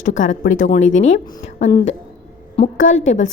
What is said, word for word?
ಖಾರದ ಪುಡಿ ತೊಗೊಂಡಿದ್ದೀನಿ. ಒಂದು ಮುಕ್ಕಾಲು ಟೇಬಲ್